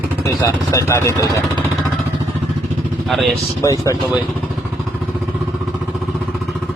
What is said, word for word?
Ito isa, start natin ito isa. R S, boy, start mo boy.